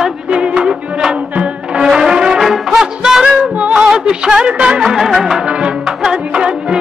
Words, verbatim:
Evli görende saçlarıma düşer de sen geldi